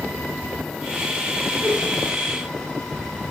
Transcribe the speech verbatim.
(no speech)